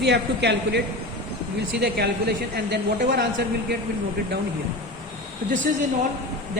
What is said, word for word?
We have to calculate. We will see the calculation, and then whatever answer we'll get, we'll note it down here. So this is in all.